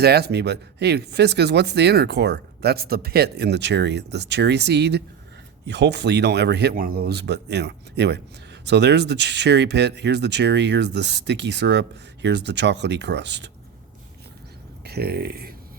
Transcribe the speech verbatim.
asked me, but hey, Fiscus, what's the inner core? That's the pit in the cherry, the cherry seed. Hopefully you don't ever hit one of those, but you know, anyway. So there's the cherry pit. Here's the cherry. Here's the sticky syrup. Here's the chocolatey crust. Okay.